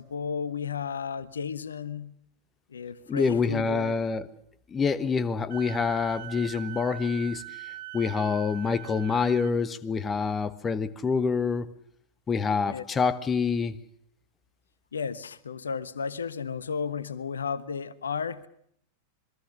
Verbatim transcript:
example, we have Jason, uh, Yeah, we Freddy. have yeah, yeah we ha- we have Jason Voorhees, we have Michael Myers, we have Freddy Krueger, we have Yes, Chucky. yes, those are slashers, and also, for example, we have the Ark.